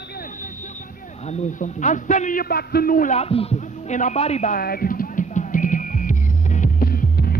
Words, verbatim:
I know something. I'm sending you back to New Lab in a body bag.